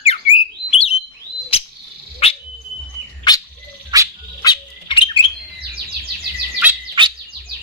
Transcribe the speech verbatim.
(no speech)